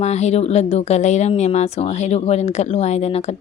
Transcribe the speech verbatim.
मा हेरुक लड्डू का लेरमे मासो हेरुक होरेन कटलु हाइदना